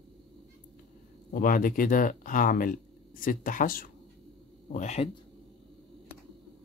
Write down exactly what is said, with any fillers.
وبعد كده هعمل ست حشو، واحد